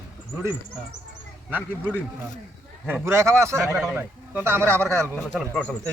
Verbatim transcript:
blue ডিম নাম কি ব্লু ডিম বুড়াই খাওয়া আছে তো আমরা আবার খাই চলো চলো